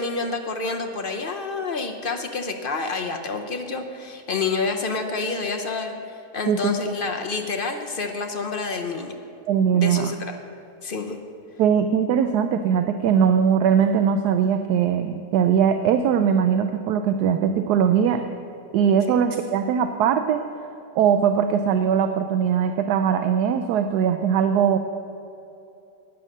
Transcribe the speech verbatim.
El niño anda corriendo por allá y casi que se cae, allá tengo que ir yo. El niño ya se me ha caído, ya sabes. Entonces, la, literal, ser la sombra del niño. El niño. De eso se trata. Sí. Qué, qué interesante, fíjate que no, realmente no sabía que, que había eso, me imagino que es por lo que estudiaste psicología, y eso sí. ¿Lo estudiaste aparte o fue porque salió la oportunidad de que trabajara en eso? ¿Estudiaste algo